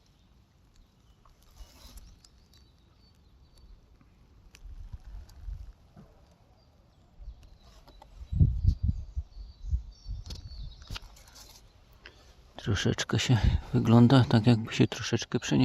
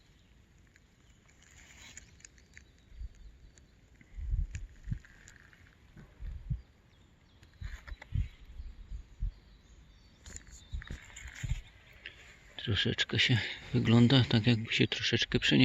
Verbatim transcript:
Troszeczkę się wygląda tak, jakby się troszeczkę przeniosło.